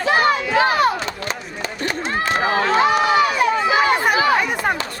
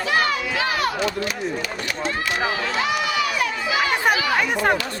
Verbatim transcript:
Sandro! Sandro!